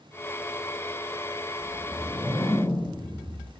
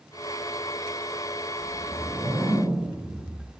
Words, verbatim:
(no speech)